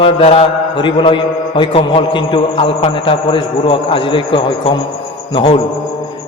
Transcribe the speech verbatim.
দ্বাৰা ধৰিবলৈ সক্ষম হ'ল, কিন্তু আলফা নেতা পৰেশ বৰুৱাক আজিলৈকে সক্ষম নহ'ল।